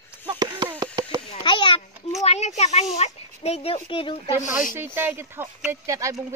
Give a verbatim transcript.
hay à mua anh nó chập anh muốn đi dự kỳ đủ tao nói suy tê cái thọ cái chặt ai bung